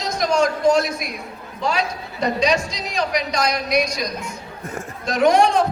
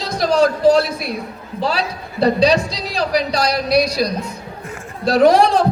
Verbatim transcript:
Just about policies, but the destiny of entire nations. The role of